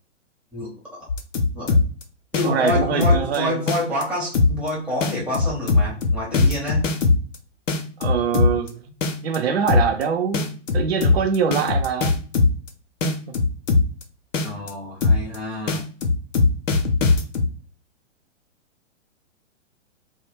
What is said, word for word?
Ngựa- gọi Nhưng mà Con này voi cũng hơi voi voi hơi voi quá cao voi có thể qua sông được mà, ngoài tự nhiên ấy. ờ, nhưng mà thế mới hỏi là ở đâu, tự nhiên nó có nhiều loại mà. Ồ, hay ha.